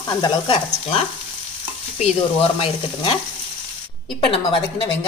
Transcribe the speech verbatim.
அந்தளவுக்கு அரைச்சிக்கலாம். இப்போ இது ஒரு ஓரமாக இருக்கட்டுங்க. இப்போ நம்ம வதக்கின வெங்காயம்